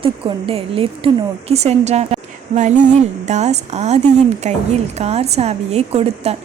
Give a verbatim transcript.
கொண்டு லிப்ட் நோக்கி சென்றான். வழியில் தாஸ் ஆதியின் கையில் கார் சாவியை கொடுத்தான்.